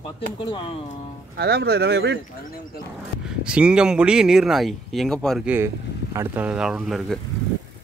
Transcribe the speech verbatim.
அதான் ப்ரோ நம்ம எப்படி சிங்கம் புலி நீர்நாய் எங்கப்பா இருக்கு அடுத்த ரவுண்டில் இருக்கு